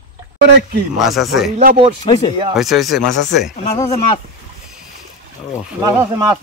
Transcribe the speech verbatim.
কি মাছ আছে? হইছে হইছে মাছ আছে মাছ আছে মাছ ও মাছ আছে মাছ